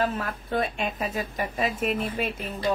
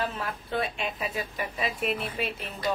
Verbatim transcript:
মাত্র এক হাজার টাকা, যে নিবে এটা